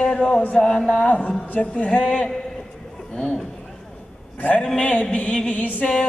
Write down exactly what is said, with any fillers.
रोजाना हुज्जत है घर में बीवी से